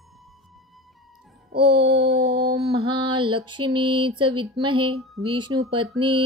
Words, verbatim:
ओम महालक्ष्मीच विद्महे विष्णुपत्नी